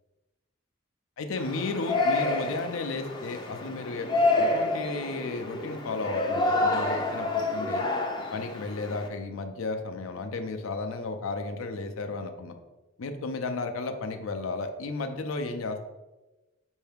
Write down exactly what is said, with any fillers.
అయితే మీరు, మీరు ఉదయాన్నే లేస్తే అసలు మీరు ఎ ఎటువంటి రొటీన్ ఫాలో అవుతుంటారు? అంటే లేచినప్పటి నుండి పనికి వెళ్ళేదాకా ఈ మధ్య సమయంలో అంటే మీరు సాధారణంగా ఒక ఆరు గంటలకు లేసారు అనుకుందాం. మీరు తొమ్మిదిన్నర కల్లా పనికి వెళ్ళాలా? ఈ మధ్యలో ఏం చేస్తారు?